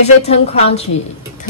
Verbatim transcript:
非常 crunchy。